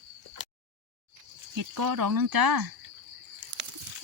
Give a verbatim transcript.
เห็ดก็ดอกนึงจ้า